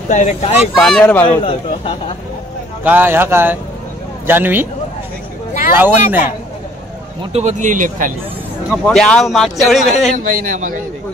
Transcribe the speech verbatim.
काय पाण्यावर भागवतो काय ह्या काय जान्हवी लावण्य मोठू बदली खाली त्या मागच्या वेळी बहीण